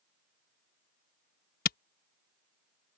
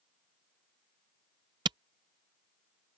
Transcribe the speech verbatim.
(no speech)